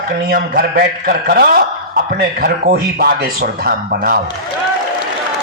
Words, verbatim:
नियम घर बैठकर करो, अपने घर को ही बागे सुरधाम बनाओ।